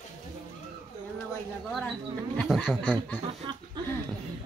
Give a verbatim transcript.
La bailadora.